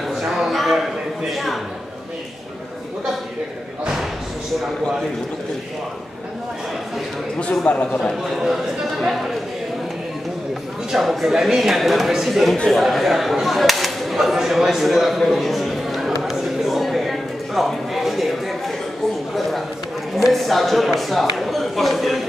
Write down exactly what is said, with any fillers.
Possiamo andare a vedere. Non capire che ha senso se non uguali. Posso rubare la corrente? Diciamo che la linea della Presidenza era questa. Possiamo essere d'accordo. Però è evidente che comunque il messaggio è passato.